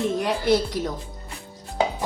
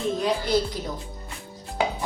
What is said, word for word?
है एक किलो।